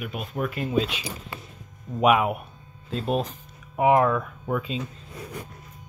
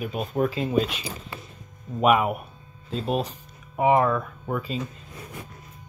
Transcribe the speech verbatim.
they're both working, which, wow, they both are working.